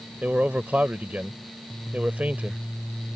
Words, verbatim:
They were overclouded again. They were fainter.